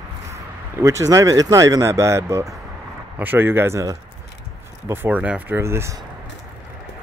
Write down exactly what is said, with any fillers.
which is not even, it's not even that bad, but I'll show you guys a before and after of this.